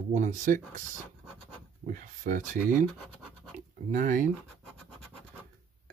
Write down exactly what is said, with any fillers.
one and six, we have thirteen, nine,